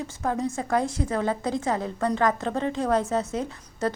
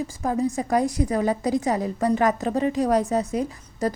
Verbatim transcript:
chips पाडून सकाळी शिजवलात तरी चालेल, पण रात्रभर ठेवायचं असेल तर